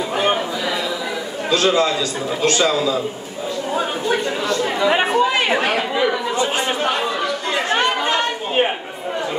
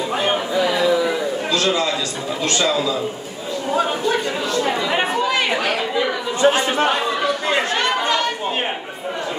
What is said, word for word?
Дуже радісна, душевна.